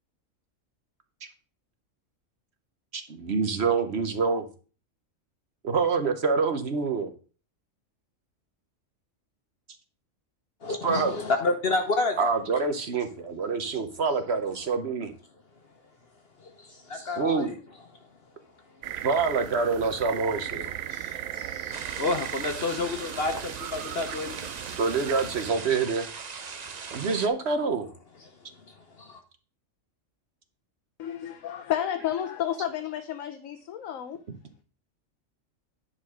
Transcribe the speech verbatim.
Visão, visão. Olha, Carolzinha. Fala. Tá me ouvindo agora? Ah, agora sim, agora sim. Fala, Carol, sobe aí. A Carol aí. Fala, Carol, nossa moça. Porra, começou o jogo do Vasco aqui pra vida doida. Tô ligado, vocês vão perder. Visão, Carol. Pera, que eu não tô sabendo mexer mais nisso, não.